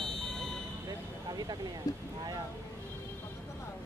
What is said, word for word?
अभी तक नहीं आया आया